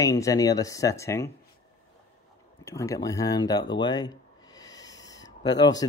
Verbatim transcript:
change any other setting. Try and get my hand out of the way. But obviously